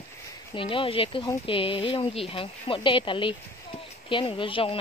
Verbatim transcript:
nếu nhớ giờ cứ không chế không gì hả một đê tả ly thiên được rong